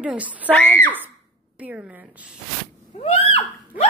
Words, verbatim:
Doing science experiments.